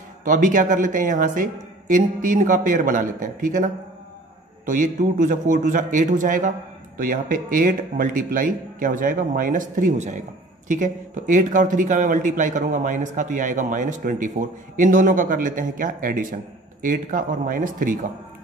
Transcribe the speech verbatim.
तो अभी क्या कर लेते हैं, यहाँ से इन तीन का पेयर बना लेते हैं, ठीक है ना। तो ये टू टू जा फोर टू जा एट हो जाएगा, तो यहाँ पे एट मल्टीप्लाई क्या हो जाएगा, माइनस थ्री हो जाएगा, ठीक है। तो एट का और थ्री का मैं मल्टीप्लाई करूंगा माइनस का, तो ये आएगा माइनस ट्वेंटी फोर। इन दोनों का कर लेते हैं क्या, एडिशन, एट का और माइनस थ्री का।